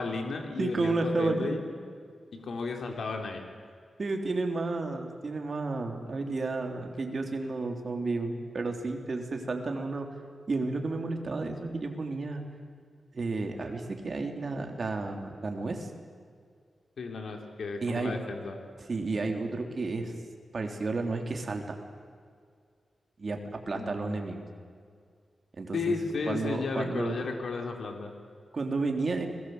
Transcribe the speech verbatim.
Lina y Sí, con una vendían jabalí. papel y como que saltaban ahí. Sí, tiene más, tiene más habilidad que yo siendo zombie, pero sí, te- se saltan uno. Y a mí lo que me molestaba de eso es que yo ponía, eh, ah, viste que hay la, la, la nuez Sí, la no, es que y como la hay, defensa. sí, y hay otro que es parecido a la nuez que salta y ap- aplasta a los enemigos. Sí, Entonces, sí, sí, cuando, ya recuerdo, ya cuando, recuerdo esa planta. cuando venía